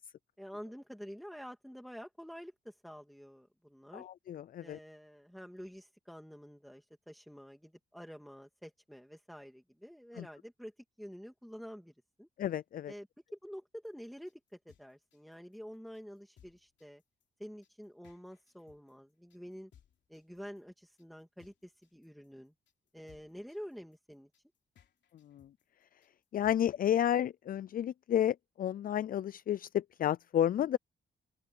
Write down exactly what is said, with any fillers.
sık. Eee, anladığım kadarıyla hayatında bayağı kolaylık da sağlıyor bunlar. Sağlıyor, evet. Eee, hem lojistik anlamında, işte, taşıma, gidip arama, seçme vs. gibi Hı hı. herhâlde pratik yönünü kullanan birisin. Evet, evet. Eee, peki bu noktada nelere dikkat edersin? Yani bir online alışverişte senin için olmazsa olmaz, bir güvenin eee, güven açısından kalitesi bir ürünün, eee, neleri önemli senin için? Hımm. Yani, eğer öncelikle online alışverişte platforma da